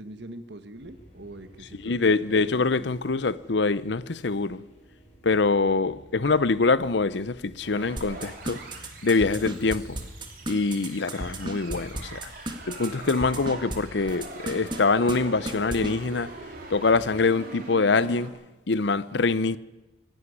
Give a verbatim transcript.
¿Es Misión Imposible o de qué se Sí, trata? de, de hecho creo que Tom Cruise actúa ahí, no estoy seguro, pero es una película como de ciencia ficción en contexto de viajes del tiempo y, y la trama es muy buena, o sea, el punto es que el man como que porque estaba en una invasión alienígena, toca la sangre de un tipo de alien y el man reinicia